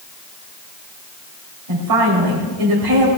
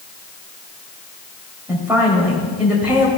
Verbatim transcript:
And finally, in the pale